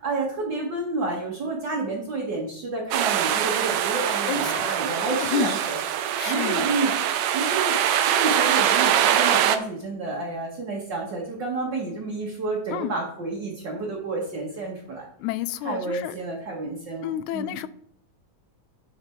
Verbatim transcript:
哎呀，特别温暖，有时候家里面做一点吃的，看到你这个这个不是当地的，原来是这样的。嗯嗯，其实这个时候跟你发生的关系真的，哎呀，现在想起来就刚刚被你这么一说，整个嗯。把回忆全部都给我显现出来，没错，太就是温馨了太温馨了，嗯，对，那时嗯。